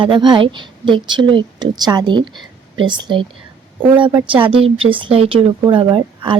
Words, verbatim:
দাদা ভাই দেখছিল একটু চাঁদির ব্রেসলেট, ওর আবার চাঁদির ব্রেসলেটের উপর আবার